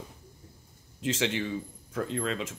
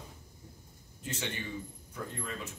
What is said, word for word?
You said you you were able to